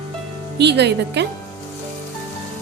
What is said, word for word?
ಈಗ ಇದಕ್ಕೆ